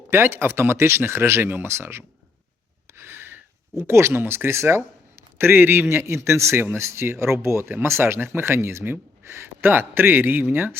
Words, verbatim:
п'ять автоматичних режимів масажу. У кожному з крісел три рівня інтенсивності роботи масажних механізмів та три рівня